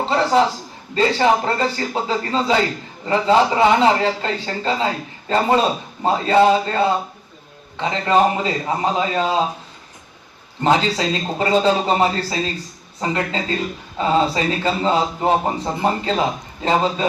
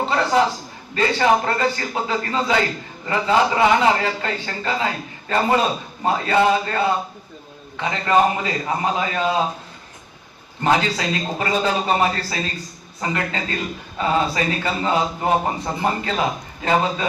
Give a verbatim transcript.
खरंच हा देश हा प्रगतशील पद्धतीनं जाईल, जात राहणार, यात काही शंका नाही. त्यामुळं या त्या कार्यक्रमामध्ये आम्हाला या माजी सैनिक कोपरगाव तालुका माजी सैनिक संघटनेतील सैनिकांना जो आपण सन्मान केला याबद्दल